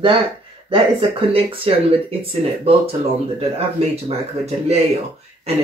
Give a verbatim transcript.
That that is a connection with It's in it, both to London, that I've made Jamaica with Jaleo.